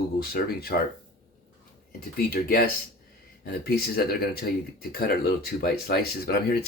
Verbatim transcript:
Google serving chart and to feed your guests. And the pieces that they're going to tell you to cut are little two bite slices. But I'm here to